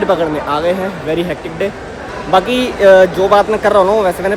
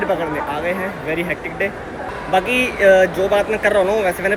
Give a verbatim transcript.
पकड़ने आ गए हैं। Very hectic day. बाकी जो बात मैं कर रहा हूँ ना, वैसे मैंने